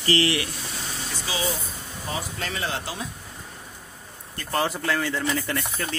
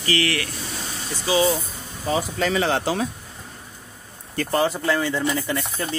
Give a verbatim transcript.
कि इसको power supply में लगाता हूँ मैं। ये पावर सप्लाई में इधर मैंने कनेक्ट कर दिया।